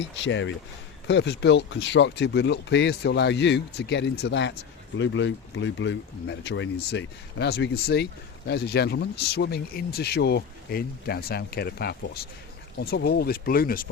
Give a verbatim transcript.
beach area. Purpose built, constructed with little piers to allow you to get into that blue, blue, blue, blue Mediterranean Sea. And as we can see, there's a gentleman swimming into shore in downtown Queda Paphos. On top of all this blueness,